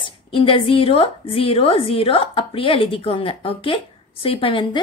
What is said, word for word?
இந்த zero zero zero அப்படியே எழுதிக்கோங்க. ஓகே, சோ இப்போ வந்து